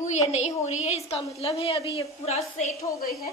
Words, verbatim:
ये नहीं हो रही है, इसका मतलब है अभी ये पूरा सेट हो गई है।